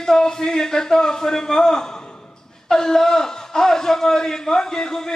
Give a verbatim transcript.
तौफीक अता फरमा। अल्लाह आज हमारी मांगे हुए